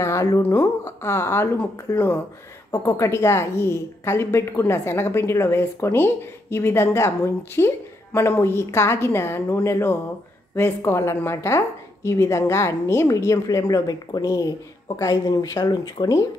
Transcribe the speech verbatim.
ఆలును ఆ ఆలు ముక్కలను ఒక్కొక్కటిగా ఈ కలిపి పెట్టుకున్న శనగపిండిలో వేసుకొని ఈ విధంగా ముంచి మనము ఈ కాగిన నూనెలో వేసుకోవాలన్నమాట. ఈ విధంగా అన్నీ మీడియం ఫ్లేమ్లో పెట్టుకొని ఒక ఐదు నిమిషాలు ఉంచుకొని